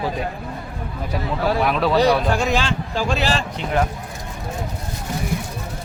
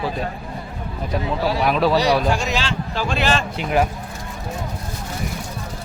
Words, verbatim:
होते मोठं बांगडो पण लावलं शिंगडा